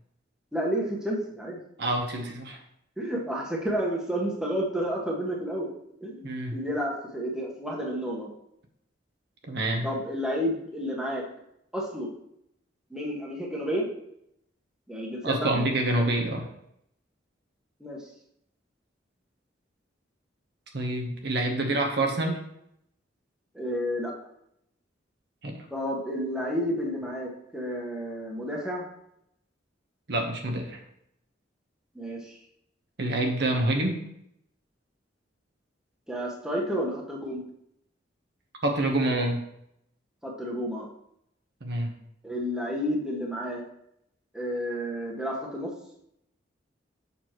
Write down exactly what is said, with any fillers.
لا ليه في تشيلسي عادي. اه تشيلسي صح. عشان كده انا مستغرب استغربت افهم منك الاول. امم بيلعب في فرقتين في واحده منهم. تمام. طب اللعيب اللي معاك اصله من امريكا الجنوبيه، يعني الجنسيه اصلا بتاعته. امريكا الجنوبيه اه. ماشي. طيب اللعيب ده بيلعب في ارسنال. إيه لا. حلو. طب اللعيب اللي معاك آه، مدافع. لا مش مدافع. ماشي. اللعيب ده مهاجم. كسترايكر ولا خط هجوم؟ خط الهجوم عموما. خط هجوم اه. تمام. اللعيب اللي معاك آه، بيلعب خط النص.